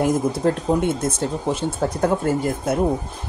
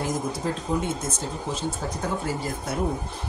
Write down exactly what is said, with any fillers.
ఇది గుర్తుపెట్టుకోండి. ఇది టైప్ ఆఫ్ క్వశ్చన్స్ ఖచ్చితంగా ఫ్రేమ్ చేస్తారు.